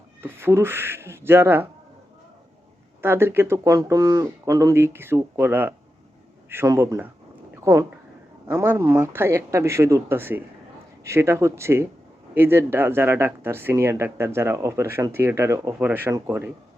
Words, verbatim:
তো পুরুষ যারা তাদেরকে তো কন্ডম কন্ডম দিয়ে কিছু করা সম্ভব না। এখন আমার মাথায় একটা বিষয় ধরতেছে, সেটা হচ্ছে এই যে যারা ডাক্তার, সিনিয়র ডাক্তার যারা অপারেশন থিয়েটারে অপারেশন করে,